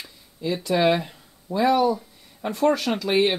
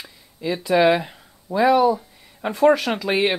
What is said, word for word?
It, uh, well, unfortunately,